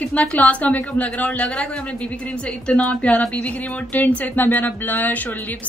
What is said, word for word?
कितना क्लास का मेकअप लग रहा है और लग रहा है कोई हमने बीबी क्रीम से इतना प्यारा बीबी क्रीम और टिंट से इतना प्यारा ब्लश और लिप्स